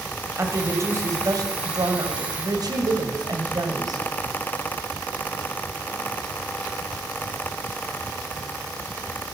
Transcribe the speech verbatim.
After the juice is thus drawn out, the tea withers and dies.